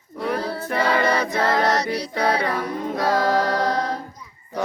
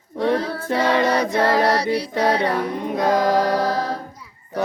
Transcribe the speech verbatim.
उज्ज्वल जलधितरंग